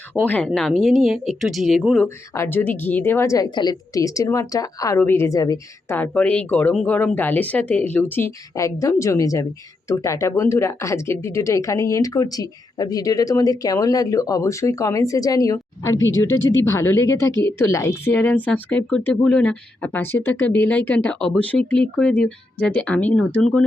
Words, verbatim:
ও হ্যাঁ, নামিয়ে নিয়ে একটু জিরে গুঁড়ো আর যদি ঘি দেওয়া যায় তাহলে টেস্টের মাত্রা আরও বেড়ে যাবে। তারপরে এই গরম গরম ডালের সাথে লুচি একদম জমে যাবে। তো টাটা বন্ধুরা, আজকের ভিডিওটা এখানেই এন্ড করছি। আর ভিডিওটা তোমাদের কেমন লাগলো অবশ্যই কমেন্টসে জানিও। আর ভিডিওটা যদি ভালো লেগে থাকে তো লাইক, শেয়ার অ্যান্ড সাবস্ক্রাইব করতে ভুলো না। আর পাশে থাকা বেল আইকনটা অবশ্যই ক্লিক করে দিও যাতে আমি নতুন কোনো